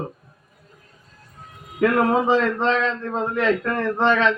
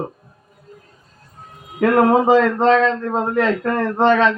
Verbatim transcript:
ಇನ್ನು ಮುಂದೆ ಇಂದಿರಾ ಗಾಂಧಿ ಬದಲಿ ಅಷ್ಟೇ ಇಂದಿರಾ ಗಾಂಧಿ